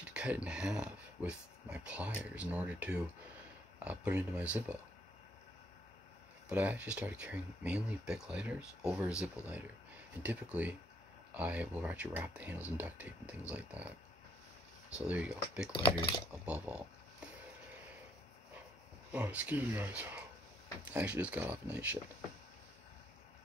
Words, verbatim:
cut it in half with my pliers in order to uh, put it into my Zippo. But I actually started carrying mainly Bic lighters over a Zippo lighter. And typically, I will actually wrap the handles in duct tape and things like that. So there you go, Bic lighters above all. Oh, excuse me guys. I actually just got off a night shift.